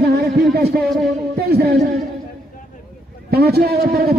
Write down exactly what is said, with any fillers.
Bharat team का score तेईस run. पांचवा ओवर